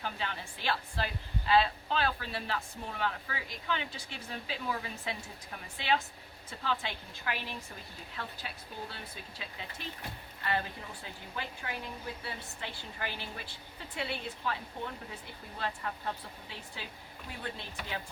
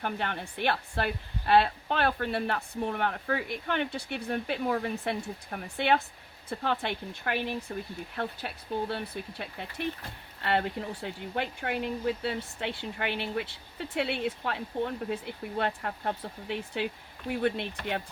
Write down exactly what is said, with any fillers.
come down and see us. So uh, by offering them that small amount of fruit, it kind of just gives them a bit more of an incentive to come and see us, to partake in training, so we can do health checks for them, so we can check their teeth. Uh, we can also do weight training with them, station training, which for Tilly is quite important, because if we were to have cubs off of these two, we would need to be able to